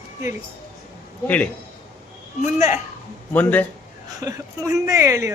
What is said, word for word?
ಹೇಳಿ ಹೇಳಿ ಮುಂದೆ ಮುಂದೆ ಮುಂದೆ ಹೇಳಿ